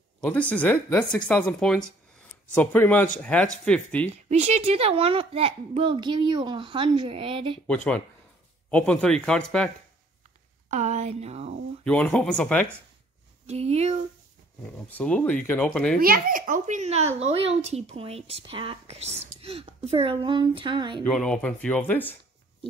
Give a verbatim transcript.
Well, this is it. That's six thousand points. So pretty much hatch fifty. We should do that one that will give you one hundred. Which one? Open thirty cards pack? Uh, no. You want to open some packs? Do you? Absolutely. You can open anything. We haven't opened the loyalty points packs for a long time. You want to open a few of these?